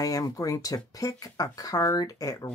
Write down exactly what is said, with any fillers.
I am going to pick a card at